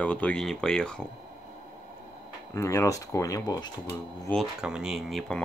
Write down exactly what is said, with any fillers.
в итоге не поехал. Ни разу такого не было, чтобы водка мне не помогла.